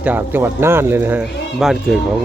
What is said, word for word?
จากจังหวัดน่านเลยนะฮะบ้านเกิดของ